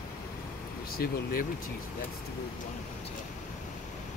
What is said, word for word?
Your civil liberties, that's the word one hotel.